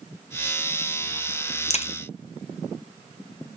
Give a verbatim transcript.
(no speech)